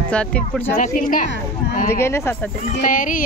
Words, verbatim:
जातील पुढच्या जातील का गेलेच आता ते तयारी